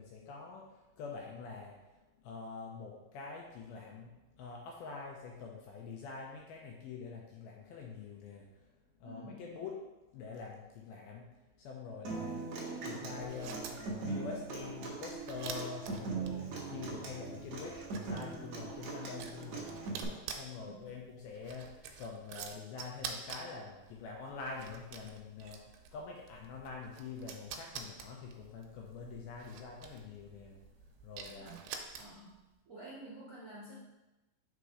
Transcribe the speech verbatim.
sẽ có cơ bản là uh, một cái triển lãm uh, offline sẽ cần phải design mấy cái này kia để làm triển lãm khá là nhiều nè, uh, ừ. mấy cái booth để làm triển lãm, xong rồi design uh, u ét bê poster, xong rồi nhiều hay là trên web design, xong rồi tụi em cũng sẽ cần uh, design thêm một cái là triển lãm online nữa, là mình uh, có mấy cái ảnh online này kia về màu sắc này nhỏ thì cũng phải cần bên design design rất là nhiều nè, rồi uh, của em thì có cần làm sức